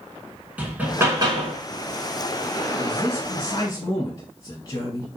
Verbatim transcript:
At this precise moment, the journey